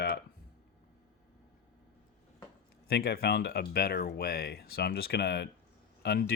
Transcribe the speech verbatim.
that. I think I found a better way. So I'm just going to undo